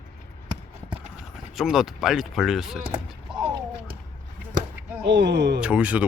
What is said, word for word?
좀 더 빨리 벌려줬어야 되는데. 오. 저기서도